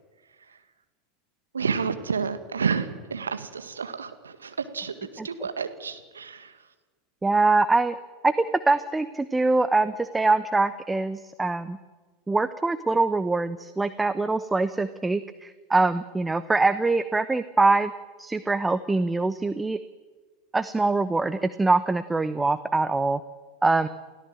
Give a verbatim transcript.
We have to it has to stop. It's it's too much. Yeah, I I think the best thing to do, um, to stay on track is, um, work towards little rewards, like that little slice of cake. Um, you know, for every for every five super healthy meals you eat, a small reward. It's not gonna throw you off at all. Um